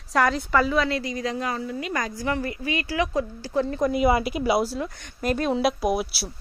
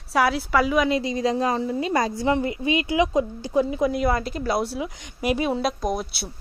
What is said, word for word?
శారీస్ పళ్ళు అనేది ఈ విధంగా ఉంటుంది. మ్యాక్సిమం వీటిలో కొద్ది కొన్ని కొన్ని వాటికి బ్లౌజులు మేబీ ఉండకపోవచ్చు.